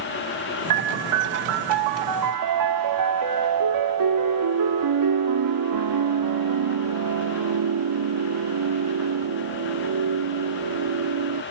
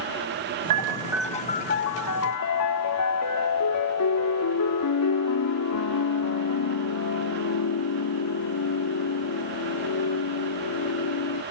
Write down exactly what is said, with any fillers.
(no speech)